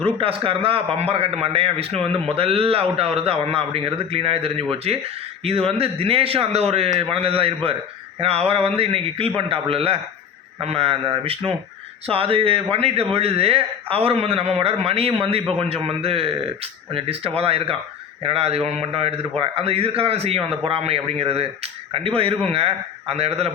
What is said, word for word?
Group டாஸ்காக இருந்தால் bumper கட்டு மண்டையன் விஷ்ணு வந்து முதல்ல அவுட் ஆகிறது அவன் தான் அப்படிங்கிறது க்ளீனாகவே தெரிஞ்சு போச்சு. இது வந்து தினேஷும் அந்த ஒரு மனநிலை தான் இருப்பார். ஏன்னா அவரை வந்து இன்றைக்கி கில் பண்ணிட்டாப்புல நம்ம அந்த விஷ்ணு. ஸோ அது பண்ணிட்டு பொழுது அவரும் வந்து நம்ம மாட்டார். மணியும் வந்து இப்போ கொஞ்சம் வந்து கொஞ்சம் டிஸ்டர்பாக தான் இருக்கான். என்னடா அது இவன் மட்டும் எடுத்துகிட்டு போகிறான் அந்த இருக்க தானே செய்யும் அந்த பொறாமை அப்படிங்கிறது கண்டிப்பாக இருக்குங்க அந்த இடத்துல.